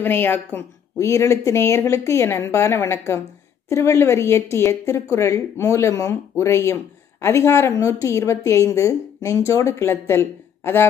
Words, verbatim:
வினையாக்கும் உயிரெழுத்து நேயர்களுக்கு என் அன்பான வணக்கம். திருவள்ளுவர் இயற்றிய திருக்குறள் மூலமும் உரையும். அதிகாரம் நூற்றி இருபத்தி ஐந்து, நெஞ்சோடு கிளத்தல். அதாவது